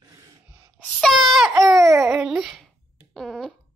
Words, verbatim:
Saturn. Mm.